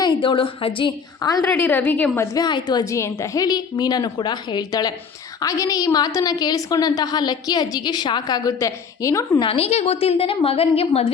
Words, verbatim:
ಇದ್ದವಳು ಅಜ್ಜಿ ಆಲ್ರೆಡಿ ರವಿಗೆ ಮದುವೆ ಆಯಿತು ಅಜ್ಜಿ ಅಂತ ಹೇಳಿ ಮೀನಾನು ಕೂಡ ಹೇಳ್ತಾಳೆ. ಹಾಗೆಯೇ ಈ ಮಾತನ್ನು ಕೇಳಿಸ್ಕೊಂಡಂತಹ ಲಕ್ಕಿ ಅಜ್ಜಿಗೆ ಶಾಕ್ ಆಗುತ್ತೆ. ಏನೋ ನನಗೆ ಗೊತ್ತಿಲ್ಲದೇ ಮಗನಿಗೆ ಮದುವೆ